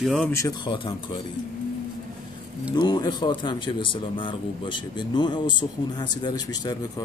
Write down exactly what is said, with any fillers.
یا میشه خاتم کاری. نوع خاتم که به اصطلاح مرغوب باشه به نوع استخوان هستی درش بیشتر به کار